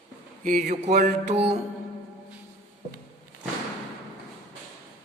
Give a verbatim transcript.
is equal to